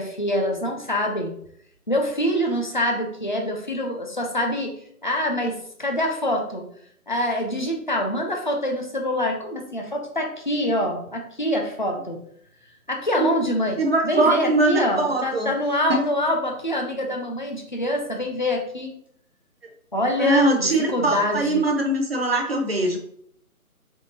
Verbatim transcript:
elas não sabem. Meu filho não sabe o que é, meu filho só sabe: "Ah, mas cadê a foto?". "Ah, é digital, manda a foto aí no celular". "Como assim? A foto tá aqui, ó, aqui a foto". "Aqui aonde, mãe?". Tira uma "Vem ver foto e aqui, manda ó, tá tá foto. no álbum no álbum aqui, ó, amiga da mamãe de criança, vem ver aqui". Olha, Não, tira foto aí e dificuldade. manda no meu celular que eu vejo.